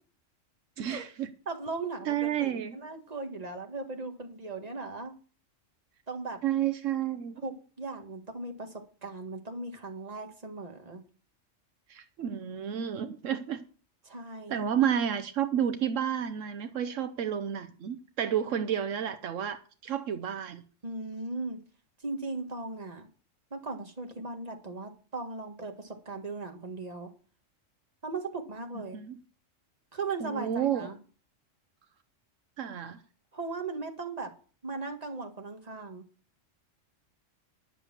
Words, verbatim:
ทำโรงหนังใชปกติมันก็่น่ากลัวอยู่แล้วแล้วเธอไปดูคนเดียวเนี่ยนะต้องแบบใช่ใช่ทุกอย่างมันต้องมีประสบการณ์มันต้องมีครั้งแรกเสมออืม ใช่แต่ว่ามายอ่ะชอบดูที่บ้านมายไม่ค่อยชอบไปโรงหนังแต่ดูคนเดียวนั่นแหละแต่ว่าชอบอยู่บ้านอืมจริงๆตองอ่ะเมื่อก่อนตองชอบดูที่บ้านแหละแต่ว่าตองลองเปิดประสบการณ์ไปดูหนังคนเดียวแล้วมันสนุกมากเลยอืมคือมันโอสบายใจนะ ้ค่ะเพราะว่ามันไม่ต้องแบบมานั่งกังวลคนข้าง